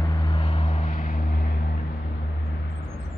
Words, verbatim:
(no speech)